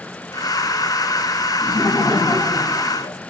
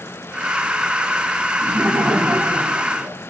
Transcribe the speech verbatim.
(no speech)